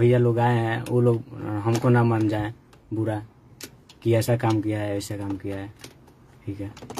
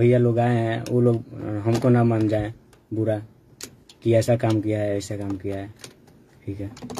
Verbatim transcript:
भैया लोग आए हैं, वो लोग हमको ना मान जाए बुरा कि ऐसा काम किया है, ऐसा काम किया है। ठीक है।